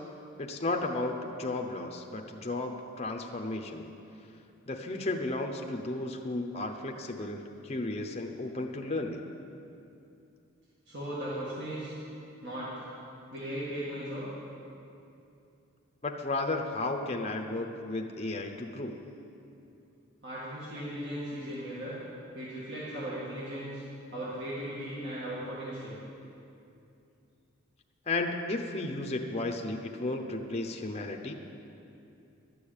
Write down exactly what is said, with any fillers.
it's not about job loss, but job transformation. The future belongs to those who are flexible, curious, and open to learning. So the question is not will A I take my job? But rather, how can I work with A I to grow? Artificial intelligence is a mirror. It reflects our intelligence, our creativity, and our potential. And if we use it wisely, it won't replace humanity.